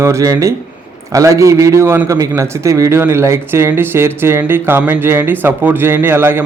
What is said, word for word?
Ignore చేయండి. అలాగే ఈ వీడియో కనుక మీకు నచ్చితే వీడియోని లైక్ చేయండి, షేర్ చేయండి, కామెంట్ చేయండి, సపోర్ట్ చేయండి. అలాగే